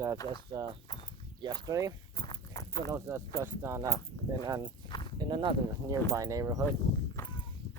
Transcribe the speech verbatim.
Uh, just uh, yesterday, when I was just, just on uh, in, an, in another nearby neighborhood,